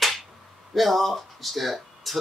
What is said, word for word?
Veya işte